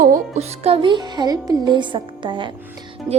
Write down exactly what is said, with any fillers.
तो उसका भी हेल्प ले सकता है।